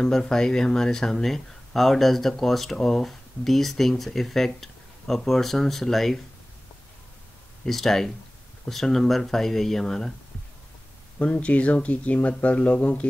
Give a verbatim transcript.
Number five है हमारे सामने, how does the cost of these things effect a persons life style. Question number five है ये हमारा, उन चीज़ों की कीमत पर लोगों की